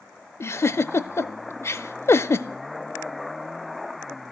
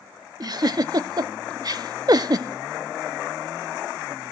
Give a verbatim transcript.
(no speech)